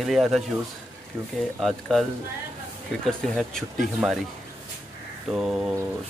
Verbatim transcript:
ले आया था शूज़ क्योंकि आजकल क्रिकेट से है छुट्टी हमारी, तो